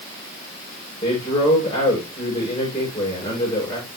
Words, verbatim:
They drove out through the inner gateway and under the